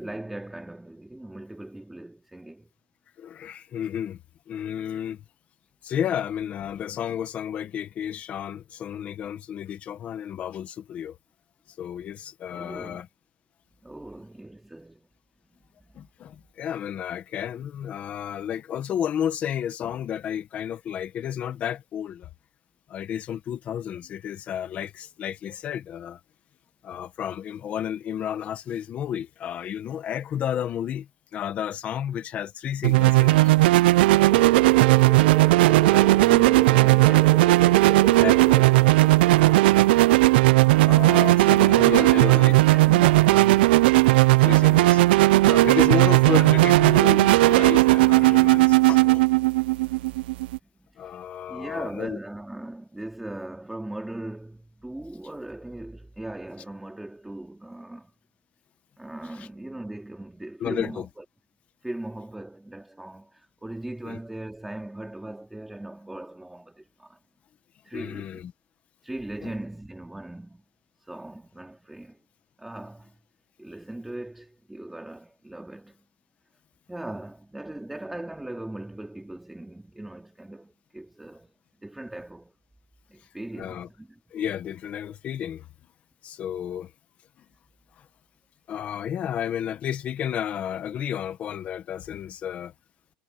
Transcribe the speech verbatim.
like that kind of music, you know, multiple people is singing. hmm Mm, so yeah, I mean, uh, the song was sung by K K, Sean, Sonu Nigam, Sunidhi Chauhan, and Babul Supriyo. So yes, uh, Oh, oh, you researched. yeah, I mean, I can. Uh, like also one more say a song that I kind of like. It is not that old. Uh, it is from two thousands. It is uh, like likely said uh, uh, from Im- one in Imran Hasmi's movie. Uh, you know, Ek Khuda the movie. Uh, the song which has three singers in it. Uh, so the movie was really and uh, three singers. Uh, it is more of a tribute to the youth and army romances. So. Yeah, Uh, well, uh, this uh, from Murder two, or I think, it, yeah, yeah, from Murder two. Uh, um, you know, they, come- they Fir Murder two. Mohabbat, Fir Mohabbat, that song. Arijit was there, Saim Bhatt was there, and of course Mohammad Irfan. Three people, Mm, three legends in one song, one frame. Ah, you listen to it, you gotta love it. Yeah, that is that I kind of like how multiple people singing. You know, it kind of gives a different type of uh, experience. yeah, the internal feeling. So, uh, yeah, I mean, at least we can uh, agree on upon that uh, since uh,